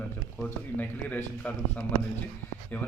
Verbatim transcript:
చెప్పుకోవచ్చు. ఈ నకిలీ రేషన్ కార్డుకు సంబంధించి ఎవరైనా